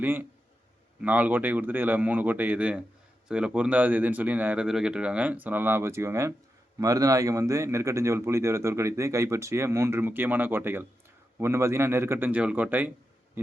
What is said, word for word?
சொல்லி நாலு கோட்டை கொடுத்துட்டு இதில் மூணு கோட்டை எது, ஸோ இதில் பொருந்தாது எதுன்னு சொல்லி நிறைய தடவை கேட்டிருக்காங்க. ஸோ நல்லா வச்சுக்கோங்க. மருதநாயகம் வந்து நெற்கட்டுஞ்செவல் புலித்தேவரை தோற்கடித்து கைப்பற்றிய மூன்று முக்கியமான கோட்டைகள். ஒன்று பார்த்தீங்கன்னா நெற்கட்டுஞ்செவல் கோட்டை,